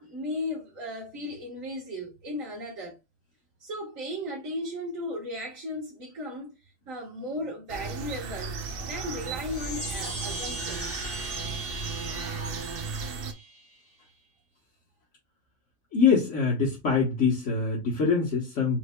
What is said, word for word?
may uh, feel invasive in another. So, paying attention to reactions become uh, more valuable than relying on uh, assumptions. Yes, uh, despite these uh, differences, some